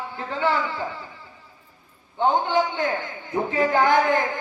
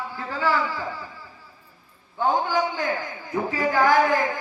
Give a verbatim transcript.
कितना अंतर, बहुत लंबे झुके जा रहे